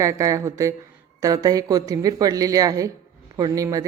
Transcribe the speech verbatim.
काय काय होते. तर आता हे कोथिंबीर पडलेली आहे फोडणीमध्ये.